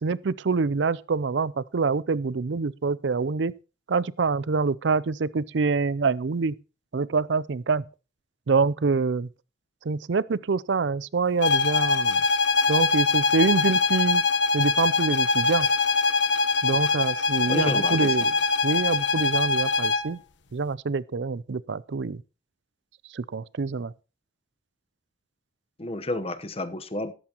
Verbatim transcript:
Ce n'est plus trop le village comme avant parce que la route est Boudou de Soir, c'est Yaoundé. Quand tu pars entrer dans le car, tu sais que tu es à Yaoundé avec trois cent cinquante. Donc, euh, ce, ce n'est plus trop ça. Hein. Soit il y a déjà... Donc, c'est une ville qui ne dépend plus des étudiants. Donc, ça, il, y a beaucoup de, oui, il y a beaucoup de gens déjà par ici. Les gens achètent des terrains un peu de partout et se construisent là. Non, j'ai remarqué ça à Bossouab.